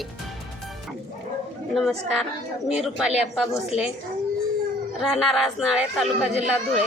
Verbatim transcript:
नमस्कार, मी रुपाली अप्पा भोसले, राहणार आजनाळे, तालुका जिल्हा धुळे।